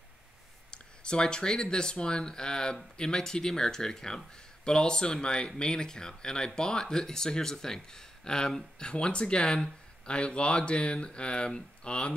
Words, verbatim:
So I traded this one uh, in my T D Ameritrade account, but also in my main account. And I bought, so here's the thing. Um, once again, I logged in um, on